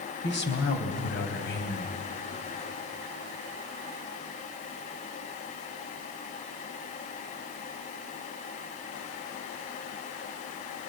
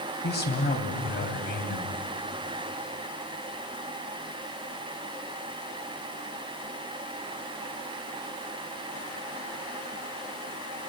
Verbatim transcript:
He smiled and put out her hand.